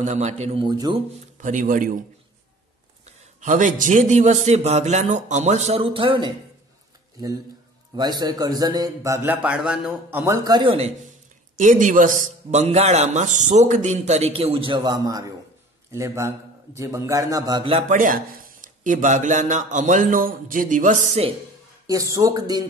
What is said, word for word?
માટેનું મોજું ફરી વળ્યું. હવે જે દિવસે ભાગલાનો અમલ શરૂ થયો ને, એટલે વાઇસરોય કરઝને ભાગલા પાડવાનો અમલ કર્યો ને, એ દિવસ બંગાળામાં શોક દિન તરીકે ઉજવવામાં આવ્યો. એટલે ભાગ જે બંગાળના ભાગલા પડ્યા એ ભાગલાના અમલનો જે દિવસ છે એ શોક દિન